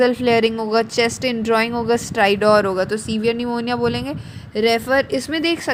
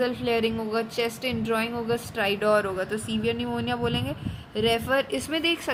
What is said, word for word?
Nasal flaring होगा, chest इन drawing होगा, स्ट्राइडोर होगा। तो सीवियर निमोनिया बोलेंगे रेफर। इसमें देख